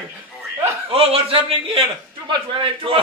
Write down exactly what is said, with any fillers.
Oh, what's happening here? Too much wearing, too much.